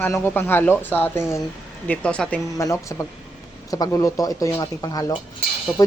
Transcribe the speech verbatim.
Ano ko panghalo sa ating dito sa ating manok sa pag sa pagluluto, ito yung ating panghalo. So